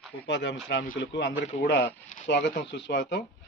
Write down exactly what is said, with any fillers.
ఉపాధి హామీ శ్రామికులకు అందరికీ కూడా స్వాగతం సుస్వాగతం.